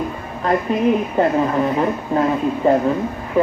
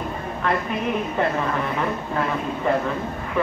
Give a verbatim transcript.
I T E seven hundred ninety-seven.